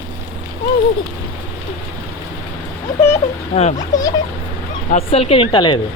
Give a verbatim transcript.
అస్సలకే ఇంటలేదు.